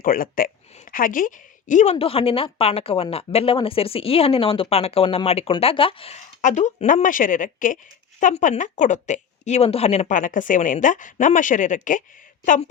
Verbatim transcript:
ಕೊಳ್ಳುತ್ತೆ. ಹಾಗೆ ಈ ಒಂದು ಹಣ್ಣಿನ ಪಾನಕವನ್ನು ಬೆಲ್ಲವನ್ನು ಸೇರಿಸಿ ಈ ಹಣ್ಣಿನ ಒಂದು ಪಾನಕವನ್ನು ಮಾಡಿಕೊಂಡಾಗ ಅದು ನಮ್ಮ ಶರೀರಕ್ಕೆ ತಂಪನ್ನು ಕೊಡುತ್ತೆ. ಈ ಒಂದು ಹಣ್ಣಿನ ಪಾನಕ ಸೇವನೆಯಿಂದ ನಮ್ಮ ಶರೀರಕ್ಕೆ ತಂಪು